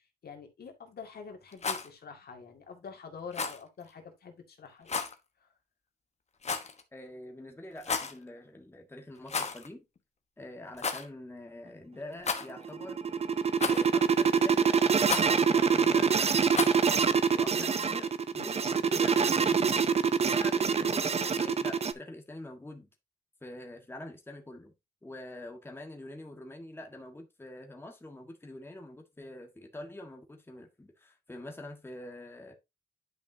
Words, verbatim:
يعني إيه أفضل حاجة بتحب تشرحها، يعني أفضل حضارة أو أفضل حاجة بتحب تشرحها ليه؟ آآ بالنسبة لي لأ، أكيد ال التاريخ المصري القديم، آآ علشان ده يعتبر آآ لأ، التاريخ الإسلامي موجود في في العالم الإسلامي كلّه، و وكمان اليوناني والروماني لأ، ده موجود في في مصر وموجود في اليونان وموجود في في إيطاليا وموجود في م في مثلًا في